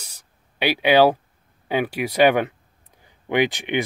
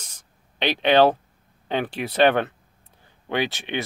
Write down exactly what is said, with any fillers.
eight L and Q seven, which is